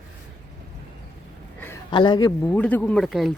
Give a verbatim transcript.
అలాగే బూడిద గుమ్మడికాయలు